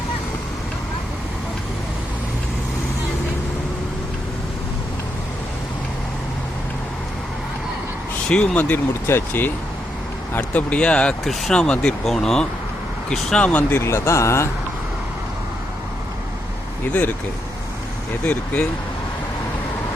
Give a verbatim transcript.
சிவ மந்திர் முடித்தாச்சு. அடுத்தபடியாக கிருஷ்ணா மந்திர் போகணும். கிருஷ்ணா மந்திரில் தான் இது இருக்குது. எது இருக்குது?